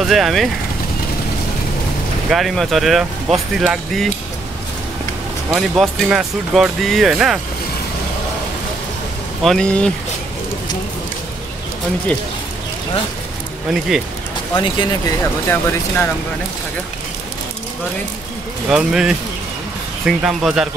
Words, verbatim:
चाहिँ हामी गाडीमा चढेर बस्ती लाग्दी अनि बस्तीमा सुट गर्दी हैन अनि अनि के अनि के अनि के न के अब त्यहाँ गएर एकछिन आराम गर्ने सक्यो गर्मी गर्मी सिङताम बजारको